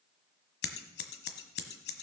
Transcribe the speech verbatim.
(no speech)